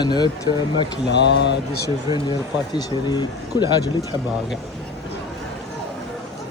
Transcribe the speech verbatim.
نوت ماكلة دي سوفونير باتيسيري كل حاجة اللي تحبها كاع.